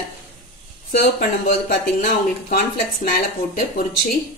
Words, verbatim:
serve பண்ணும்போது பாத்தீங்கன்னா உங்களுக்கு கார்ன்ஃப்ளெக்ஸ் மேல போட்டு பொரிச்சு